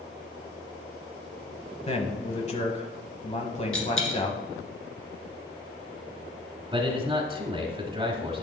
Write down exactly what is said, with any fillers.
Then, with a jerk, the monoplane flashed out. But it is not too late for the dry force